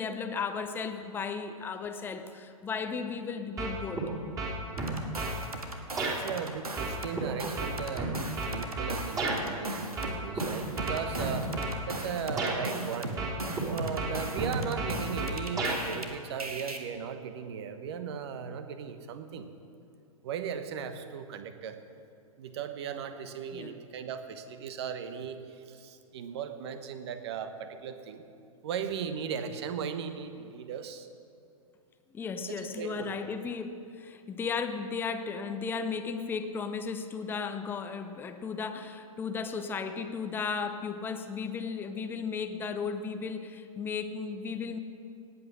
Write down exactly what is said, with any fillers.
developed ourselves by ourselves, why we, we will be bored? It's a good question uh, raised with the because uh, that's a right one. Uh, the- we are not getting any benefits, or we are ge- not getting uh, we are not, not getting something. Why the election has to conduct uh, without we are not receiving any kind of facilities or any involvements in that uh, particular thing? Why we need election? Why we need leaders? Yes, That's a yes, you great are one. right. If we, they are they are they are making fake promises to the go- uh, to the to the society, to the pupils. We will we will make the road. We will make we will